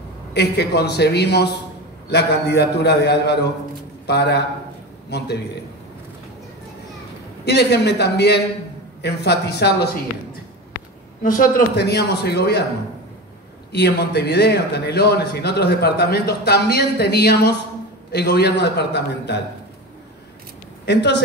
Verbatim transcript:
es que concebimos la candidatura de Álvaro para Montevideo. Y déjenme también enfatizar lo siguiente. Nosotros teníamos el gobierno, y en Montevideo, en Canelones y en otros departamentos también teníamos el gobierno departamental. Entonces,